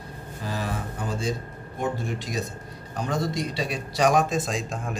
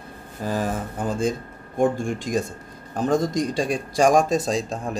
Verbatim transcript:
আমাদের কোড দুটো ঠিক আছে। আমরা যদি এটাকে চালাতে চাই তাহলে